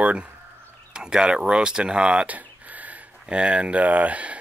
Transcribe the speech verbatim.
Got it roasting hot, and uh,